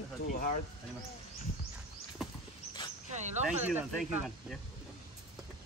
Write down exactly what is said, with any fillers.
Too hard. Thank you, thank you. Yeah.